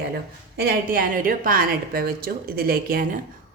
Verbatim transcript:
അതിനായിട്ട് ഞാനൊരു പാൻ അടുപ്പിൽ വെച്ചു. ഇതിലേക്ക് ഞാൻ